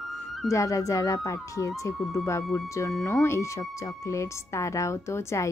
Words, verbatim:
যারা যারা পাঠিয়েছে গুড্ডু বাবুর জন্য এইসব চকলেটস তারাও তো চাই